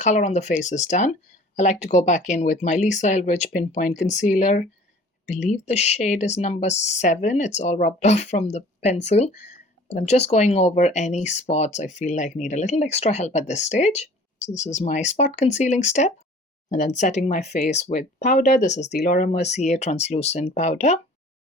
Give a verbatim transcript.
color on the face is done. I like to go back in with my Lisa Eldridge Pinpoint Concealer. I believe the shade is number seven. It's all rubbed off from the pencil. But I'm just going over any spots I feel like need a little extra help at this stage. So this is my spot concealing step. And then setting my face with powder. This is the Laura Mercier Translucent Powder.